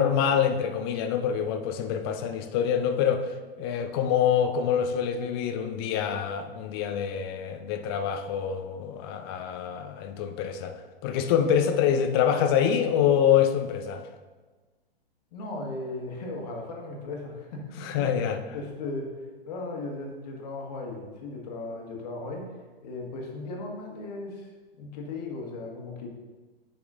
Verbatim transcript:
normal, entre comillas, ¿no? Porque igual pues siempre pasan historias, ¿no? Pero eh, ¿cómo, cómo lo sueles vivir un día, un día de, de trabajo a, a, en tu empresa? Porque es tu empresa, ¿trabajas ahí o es tu empresa? No, eh, ojalá fuera mi empresa. Yeah. este, no, no, yo, yo, yo trabajo ahí, sí, yo, tra yo trabajo ahí. Eh, pues un día normal es, ¿qué te digo? O sea, como que